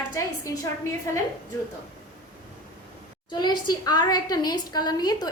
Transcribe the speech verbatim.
চাই স্ক্রিনশট নিয়ে ফেলেন দ্রুত। চলে এসেছি আরো একটা নেক্সট কালার নিয়ে। তো